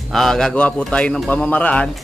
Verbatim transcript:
uh, gagawa po tayo ng pamamaraan